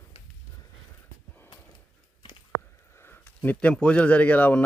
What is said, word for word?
నిత్యం పూజలు జరిగేలా ఉన్నాయి.